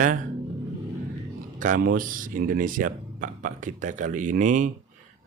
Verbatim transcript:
Kamus Indonesia Pak-Pak kita kali ini